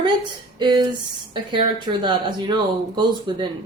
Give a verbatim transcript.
Kermit is a character that, as you know, goes within.